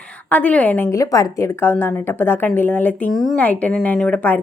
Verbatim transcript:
അതിൽ വേണമെങ്കിൽ പരത്തിയെടുക്കാവുന്നതാണ് കേട്ടോ. അപ്പോൾ ഇതാ കണ്ടില്ല, നല്ല തിന്നായിട്ട് തന്നെ ഞാനിവിടെ പരത്തി